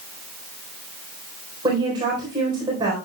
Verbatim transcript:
When he had dropped a few into the bell,